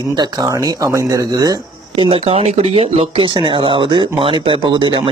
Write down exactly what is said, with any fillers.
இந்த காணி அமைந்திருக்குது. இந்த காணிக்குரிய லொக்கேஷன் அதாவது மானிப்பாய் பகுதியில்